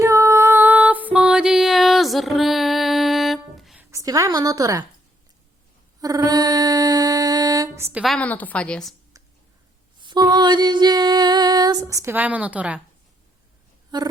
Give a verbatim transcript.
Ля, фа дієз, ре. Співаємо ноту ре. Ре. Співаємо ноту фа дієз. Фа дієз. Співаємо ноту ре.